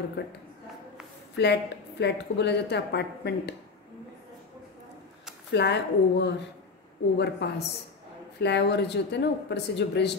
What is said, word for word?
Cut. Flat, flat को बोला जाता है apartment. Fly over, overpass. Fly over जो होते हैं ना, ऊपर से जो ब्रिज